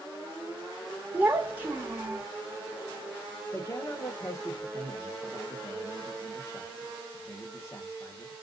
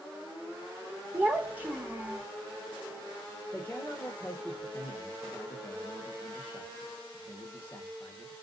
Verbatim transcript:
Yoka! The girl requested for the name to write the name in the shop. They would be satisfied with